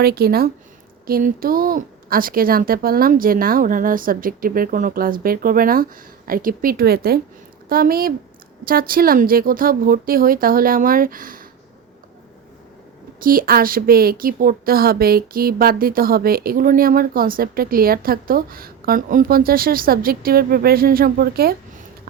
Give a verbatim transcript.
করে কিনা, কিন্তু আজকে জানতে পারলাম যে না, ওনারা সাবজেক্টিভের কোনো ক্লাস বের করবে না আর কি পিটওয়েতে। তো আমি চাচ্ছিলাম যে কোথাও ভর্তি হই, তাহলে আমার কি আসবে, কি পড়তে হবে, কি বাদ দিতে হবে, এগুলো নিয়ে আমার কনসেপ্টটা ক্লিয়ার থাকতো। কারণ উনপঞ্চাশের সাবজেক্টিভের প্রিপারেশন সম্পর্কে